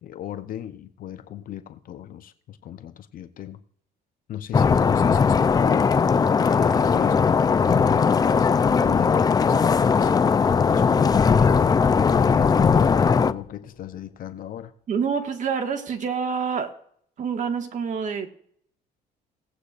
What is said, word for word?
eh, orden y poder cumplir con todos los, los contratos que yo tengo. No sé si conoces algo que te estás dedicando ahora. No, pues la verdad estoy ya con ganas como de